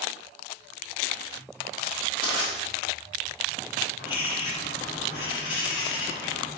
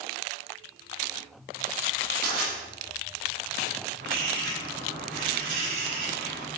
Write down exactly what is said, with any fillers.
(no speech)